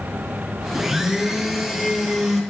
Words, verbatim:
(no speech)